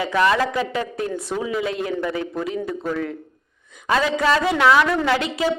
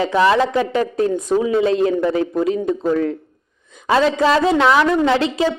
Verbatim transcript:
காலகட்டத்தின் சூழ்நிலை என்பதை புரிந்து கொள். அதற்காக நானும் நடிக்க